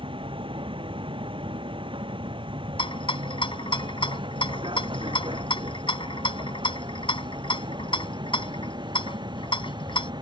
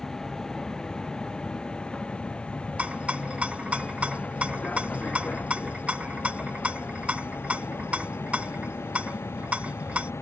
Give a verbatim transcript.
(no speech)